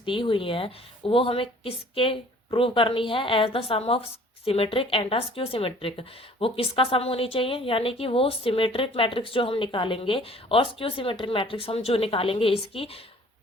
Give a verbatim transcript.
दी हुई है वो हमें किसके प्रूव करनी है, as the some of symmetric and skew symmetric. वो किसका सम होनी चाहिए, यानी कि वो सिमेट्रिक मैट्रिक्स जो हम निकालेंगे और स्क्यू सिमेट्रिक मैट्रिक्स हम जो निकालेंगे इसकी